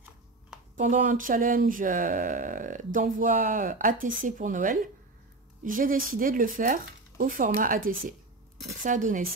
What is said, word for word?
pendant un challenge euh, d'envoi A T C pour Noël, j'ai décidé de le faire au format A T C. Donc ça a donné ça.